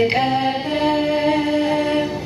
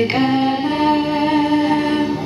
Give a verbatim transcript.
Good.